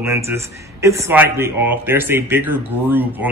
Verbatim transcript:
lenses, it's slightly off. There's a bigger groove on